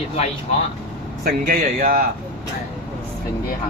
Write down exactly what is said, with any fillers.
例廠啊，乘機嚟㗎，係乘機行。